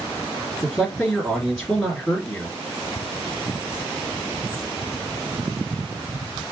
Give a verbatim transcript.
Reflect that your audience will not hurt you.